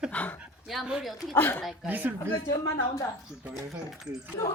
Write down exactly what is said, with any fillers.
야 머리 어떻게 잘랄까요? 미술 그 전만 나온다. 동영상 그